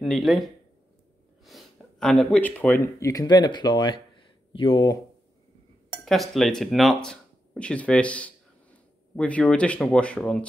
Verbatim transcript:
neatly, and at which point you can then apply your castellated nut, which is this, with your additional washer on